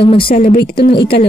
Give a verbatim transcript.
Mag-celebrate ito ng ikalawa